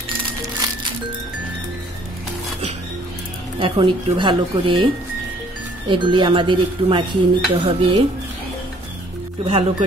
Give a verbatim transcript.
এখন একটু ভালো করে এগুলি আমাদের একটু মাখিয়ে নিতে হবে, একটু ভালো করে